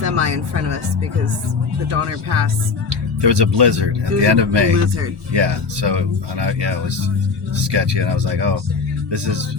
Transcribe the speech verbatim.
semi in front of us because the Donner Pass. There was a blizzard at the end of May. Blizzard. Yeah. So and I, yeah, it was sketchy, and I was like, oh, this is